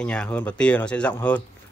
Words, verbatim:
nhà hơn và tia nó sẽ rộng hơn.